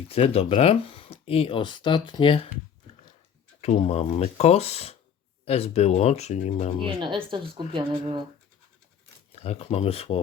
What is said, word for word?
Widzę, dobra. I ostatnie. Tu mamy kos. S było, czyli mamy... Nie no, S to zgubione było. Tak, mamy słowo.